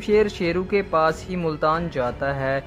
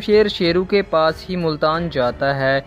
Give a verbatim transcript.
शेर शेरू के पास ही मुल्तान जाता है।